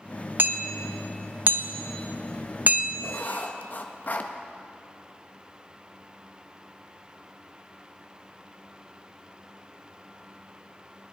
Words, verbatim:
(no speech)